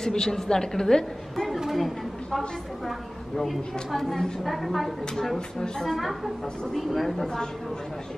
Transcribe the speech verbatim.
Exhibitions നടക്കുന്നത്.